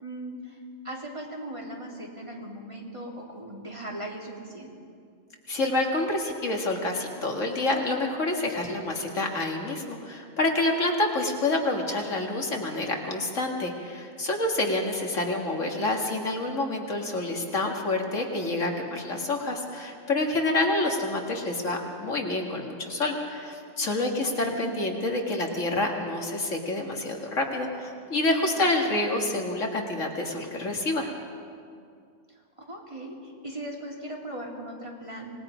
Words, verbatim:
Mm, ¿Hace falta mover la maceta en algún momento o con dejarla ahí es suficiente? Si el balcón recibe sol casi todo el día, lo mejor es dejar la maceta ahí mismo, para que la planta pues pueda aprovechar la luz de manera constante. Solo sería necesario moverla si en algún momento el sol es tan fuerte que llega a quemar las hojas, pero en general a los tomates les va muy bien con mucho sol. Solo hay que estar pendiente de que la tierra no se seque demasiado rápido y de ajustar el riego según la cantidad de sol que reciba. Ok, ¿y si después quiero probar con otra planta?